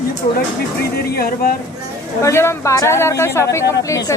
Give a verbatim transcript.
ये प्रोडक्ट भी फ्री दे रही है हर बार। और जब हम बारह हजार का शॉपिंग कंप्लीट